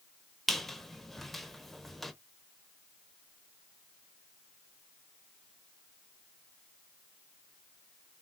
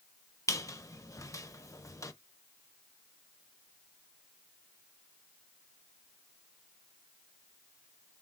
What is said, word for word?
(no speech)